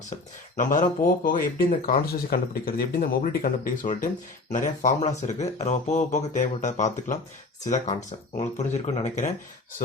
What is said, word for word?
நம்ம அதெல்லாம் போக போக எப்படி இந்த கான்ஸ்டன்சி கண்டுபிடிக்கிறது, எப்படி இந்த மொபிலிட்டி கண்டுபிடிக்க சொல்லிட்டு நிறைய ஃபார்முலாஸ் இருக்குது. நம்ம போக போக தேவைப்பட்ட பார்த்துக்கலாம். இதுதான் கான்செப்ட். உங்களுக்கு புரிஞ்சிருக்குன்னு நினைக்கிறேன். ஸோ